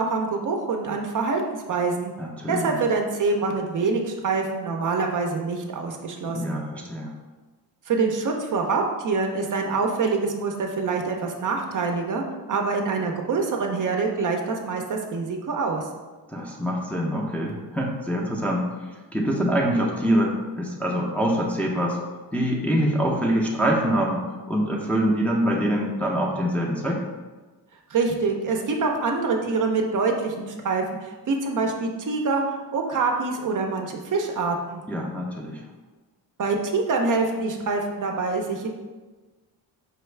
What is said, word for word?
auch am Geruch und an Verhaltensweisen. Deshalb Natürlich. wird ein Zebra mit wenig Streifen normalerweise nicht Ja, ausgeschlossen. verstehe. Für den Schutz vor Raubtieren ist ein auffälliges Muster vielleicht etwas nachteiliger, aber in einer größeren Herde gleicht das meist das Risiko aus. Das macht Sinn, okay. Sehr interessant. Gibt es denn eigentlich auch Tiere, es- also außer Zebras, die ähnlich auffällige Streifen haben und erfüllen die dann bei denen dann auch denselben Zweck? Richtig, es gibt auch andere Tiere mit deutlichen Streifen, wie zum Beispiel Tiger, Okapis oder manche Fischarten. Ja, natürlich. Bei Tigern helfen die Streifen dabei, sich